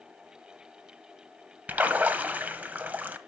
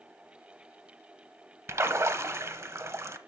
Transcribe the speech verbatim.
(no speech)